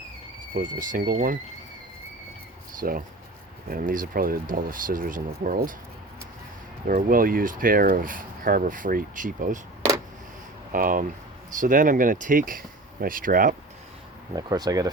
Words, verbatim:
as opposed to a single one. So, and these are probably the dullest scissors in the world. They're a well-used pair of Harbor Freight cheapos. Um, so then I'm going to take my strap, and of course I got to